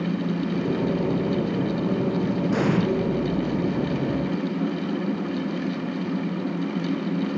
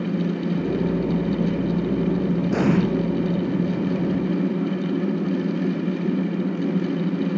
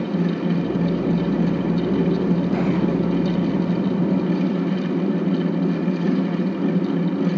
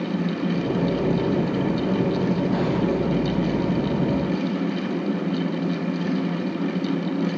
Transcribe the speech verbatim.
(no speech)